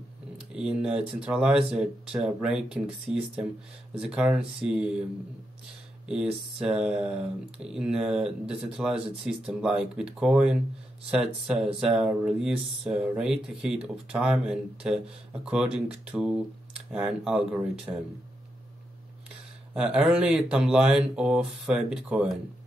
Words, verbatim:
in a centralized uh, banking system, the currency is uh, in a decentralized system like Bitcoin sets uh, the release uh, rate ahead of time and uh, according to an algorithm. Uh, early timeline of uh, Bitcoin.